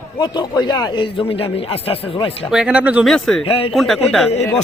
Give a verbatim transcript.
কত কইরা এই জমিটা আমি আস্তে আস্তে জোড়াইছিলাম। এখানে আপনার জমি আছে? কোনটা কোনটা?